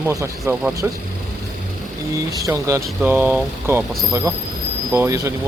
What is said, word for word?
można się zaopatrzyć i ściągać do koła pasowego, bo jeżeli